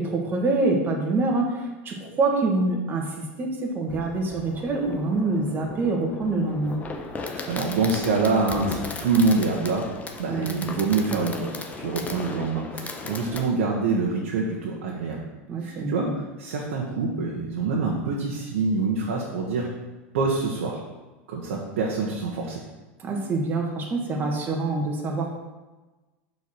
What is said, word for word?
trop crevé et pas d'humeur, hein, tu crois qu'il vaut mieux insister, tu sais, pour garder ce rituel ou vraiment le zapper et reprendre le lendemain? Alors, dans ce cas-là, hein, si tout le monde est à plat, Bah il ouais. vaut mieux faire le lendemain. Tu reprends le lendemain. Pour justement garder le rituel plutôt agréable. Ouais, c'est Tu vois, certains couples, ils ont même un petit signe ou une phrase pour dire pause ce soir. Comme ça, personne ne se sent forcé. Ah, c'est bien, franchement, c'est rassurant de savoir